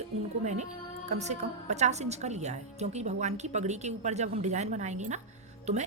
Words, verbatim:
उनको मैंने कम से कम पचास इंच का लिया है, क्योंकि भगवान की पगड़ी के ऊपर जब हम डिज़ाइन बनाएंगे ना तो मैं